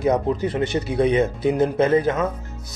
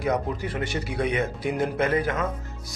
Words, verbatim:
की आपूर्ति सुनिश्चित की गई है। तीन दिन पहले जहां